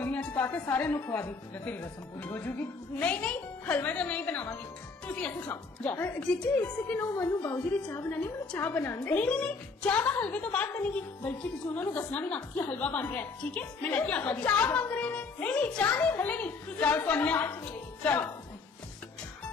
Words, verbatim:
च पा के सारे नु खवा दी, तेरी रस्म पूरी हो जूगी। नहीं नहीं हलवा तो नहीं बनावांगी, तुसी ऐसे खाओ जा। जीजी एक सेकंड, वो मनु बाबूजी ने चाह बनानी, मुझे चाह बना दे। नहीं नहीं नहीं चाह तो हलवे तो बात बनेगी, बल्कि तुसी उन्होंने दसना भी ना कि हलवा बन रहा है, ठीक है? मैं लेके आता हूं। चाह मांग रहे हैं? नहीं नहीं चाह नहीं, हले नहीं। चल सोनिया चल।